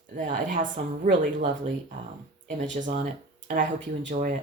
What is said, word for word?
Uh, it has some really lovely um, images on it, and I hope you enjoy it.